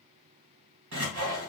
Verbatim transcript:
(no speech)